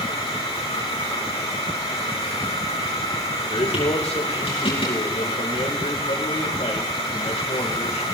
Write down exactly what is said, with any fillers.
There is no exception to the rule that from the unagreed federally at night, the next morning,